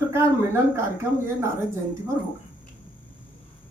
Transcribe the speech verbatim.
प्रकार मिलन कार्यक्रम ये नारद जयंती पर होगा।